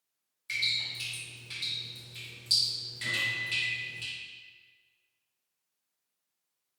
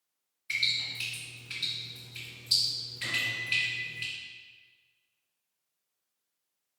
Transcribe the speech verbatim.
(no speech)